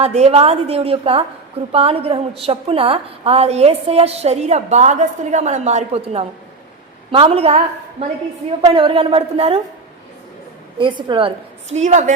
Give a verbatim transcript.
ఆ దేవాది దేవుడి యొక్క కృపానుగ్రహము చొప్పున ఆ యేసయ్య శరీర భాగస్తులుగా మనం మారిపోతున్నాము. మామూలుగా మనకి స్లీవ పైన ఎవరు కనబడుతున్నారు? యేసు ప్రభువారు. స్లీవ